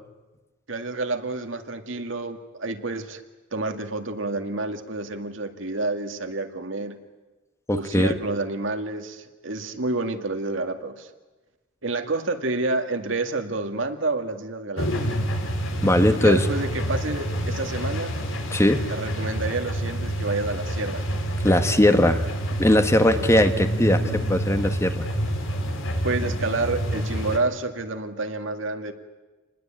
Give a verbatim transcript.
Gracias Galápagos es más tranquilo, ahí puedes tomarte foto con los animales, puedes hacer muchas actividades, salir a comer, bucear con los animales. Es muy bonito las Islas Galápagos. En la costa te diría entre esas dos, Manta o las Islas Galápagos. Vale, entonces... Después de que pase esta semana, ¿sí? Te recomendaría lo siguiente, es que vayas a la sierra. La sierra. ¿En la sierra qué hay? ¿Qué actividad se puede hacer en la sierra? Puedes escalar el Chimborazo, que es la montaña más grande